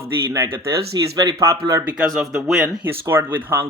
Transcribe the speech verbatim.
the negatives. He is very popular because of the win he scored with Hong